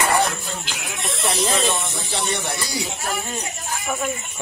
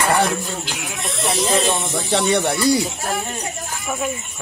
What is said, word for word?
बच्चा नहीं है भाई।